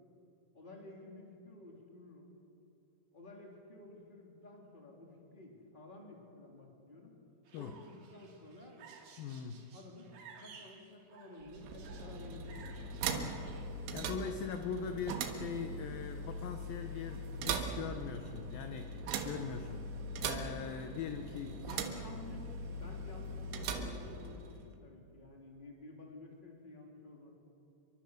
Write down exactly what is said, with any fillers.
Olayla ilgili bir fikir oluştururum. Olayla fikir oluşturduktan sonra bu fikri sağlam bir fikirden bahsediyorum. Oluşturduktan sonra adamın yani dolayısıyla burada bir şey e, potansiyel bir risk görmüyorsunuz. Yani görmüyorsunuz. E, diyelim ki